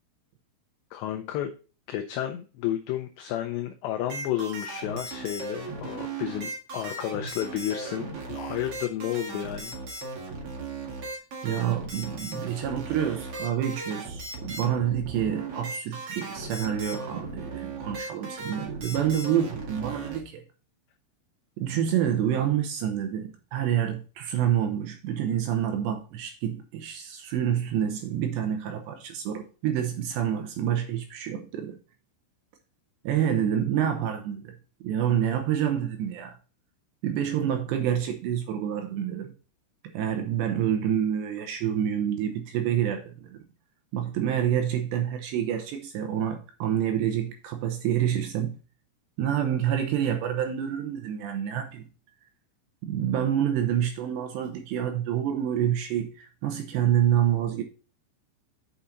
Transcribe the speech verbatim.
Kanka geçen duydum senin aran bozulmuş ya şeyle o bizim arkadaşla bilirsin. Hayırdır ne oldu yani? Ya geçen oturuyoruz, kahve içiyoruz. Bana dedi ki absürt bir senaryo abi konuşalım seninle dedi. Ben de bunu buldum. Bana dedi ki düşünsene dedi, uyanmışsın dedi. Her yer tsunami olmuş. Bütün insanlar batmış, gitmiş. Suyun üstündesin. Bir tane kara parçası var. Bir de sen varsın. Başka hiçbir şey yok dedi. Ee dedim, ne yapardın dedi. Ya ne yapacağım dedim ya. Bir beş on dakika gerçekliği sorgulardım dedim. Eğer ben öldüm mü, yaşıyor muyum diye bir tribe girerdim dedim. Baktım eğer gerçekten her şey gerçekse, ona anlayabilecek kapasiteye erişirsem ne yapayım ki, hareketi yapar ben de ölürüm dedim, yani ne yapayım. Ben bunu dedim işte, ondan sonra dedi ki ya dedi, olur mu öyle bir şey, nasıl kendinden vazgeç